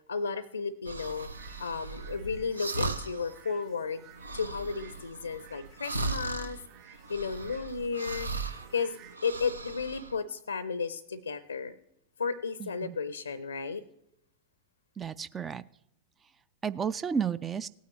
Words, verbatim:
a lot of Filipino um, really look into or forward to holiday seasons like Christmas, you know, New Year, because it, it really puts families together for a Mhm. celebration, right? That's correct. I've also noticed